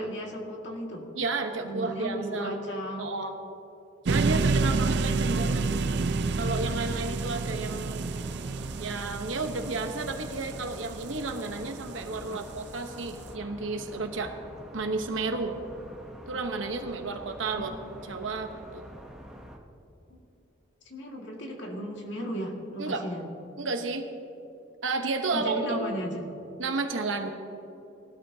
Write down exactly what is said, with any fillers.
Dia asal potong itu? Iya, rujak buah biasa. Oh, cuma dia terkenal banget legend. Kalau yang lain-lain itu ada yang yang ya udah biasa, tapi dia kalau yang ini langganannya sampai luar-luar kota sih. Yang di rujak manis Semeru itu langganannya sampai luar kota, luar Jawa. Semeru berarti dekat Gunung Semeru ya? Enggak, enggak sih. Uh, dia tuh apa? Nama, nama jalan.